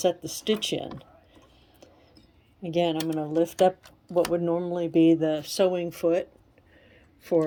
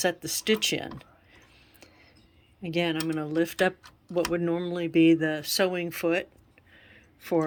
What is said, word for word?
set the stitch in. Again, I'm going to lift up what would normally be the sewing foot for